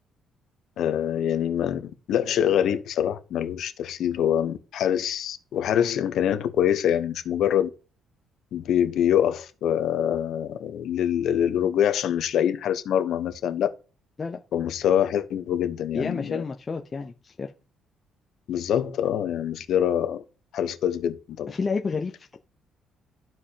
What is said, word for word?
آه يعني ما لا، شيء غريب بصراحة ملوش تفسير. هو حارس وحارس إمكانياته كويسة، يعني مش مجرد بي بيقف آه لل- للأوروجواي عشان مش لاقيين حارس مرمى مثلا. لا، لا لا، هو مستواه حلو جدا ياما يعني. شال ماتشات يعني مسلر. بالظبط، اه يعني مسليرا حارس كويس جدا طبعا. في لعيب غريب